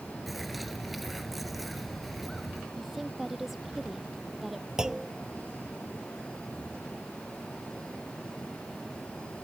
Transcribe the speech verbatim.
I think that it is pity that it